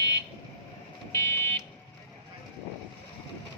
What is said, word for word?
(no speech)